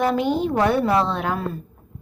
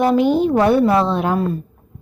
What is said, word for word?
வல் மகரம்.